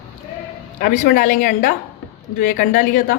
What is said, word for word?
अब इसमें डालेंगे अंडा, जो एक अंडा लिया था।